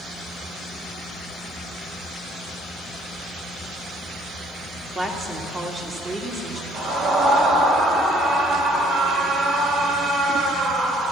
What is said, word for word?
Flaxen polishes ladies and gentlemen.